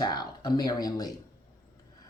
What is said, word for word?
child, a Marion Lee.